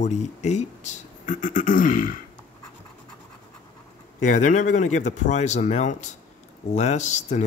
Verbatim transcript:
forty-eight. Yeah, they're never going to give the prize amount less than